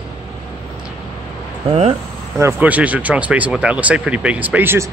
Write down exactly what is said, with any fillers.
All right. And then of course, here's your trunk space and what that looks like. Pretty big and spacious.